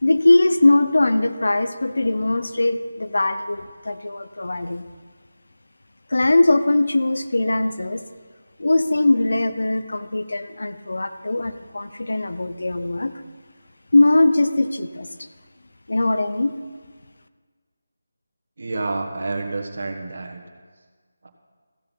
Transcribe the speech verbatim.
The key is not to underprice but to demonstrate the value that you are providing. Clients often choose freelancers who seem reliable, competent, and proactive and confident about their work, not just the cheapest. You know what I mean? Yeah, I understand that.